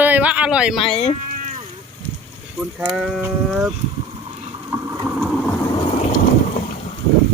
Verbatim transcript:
เลยว่าอร่อยไหมขอบคุณครับ